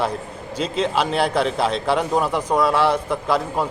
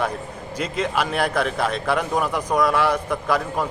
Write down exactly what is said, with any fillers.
आहेत जे की अन्यायकारक आहे. कारण दोन हजार सोळाला तत्कालीन